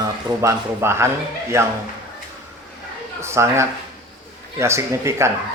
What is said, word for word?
perubahan-perubahan yang sangat ya signifikan